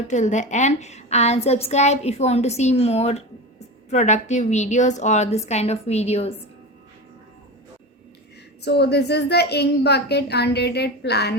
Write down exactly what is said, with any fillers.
till the end, and subscribe if you want to see more productive videos or this kind of videos. So this is the ink bucket undated planner.